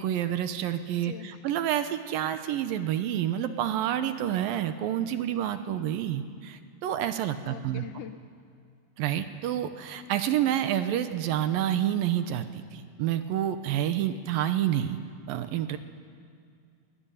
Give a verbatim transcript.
कोई एवरेस्ट चढ़ के जी। मतलब ऐसी क्या चीज़ है भई? मतलब पहाड़ ही तो है, कौन-सी बड़ी बात हो गई? तो ऐसा लगता था ओके। मेरे को, राइट? तो एक्चुअली मैं एवरेस्ट जाना ही नहीं चाहती थी। मेरे को है ही था ही नहीं अ, इंटरेस्ट